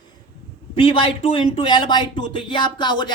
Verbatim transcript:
P by two into L by two, तो ये आपका हो जाएगा